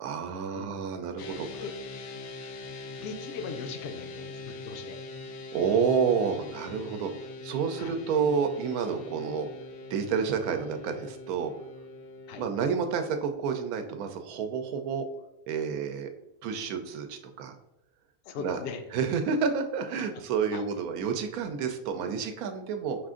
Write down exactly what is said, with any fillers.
ああ、なるほど。で、できればよじかんやりたいんです、ぶっ通しで。おお、なるほど。そうするはい。と、今のこのデジタル社会の中ですと、ま、はい。何も対策を講じないと、まずほぼほぼ、ええ、プッシュ通知とか、そうですな ね。そういうものはよじかんですと、ま、にじかんでも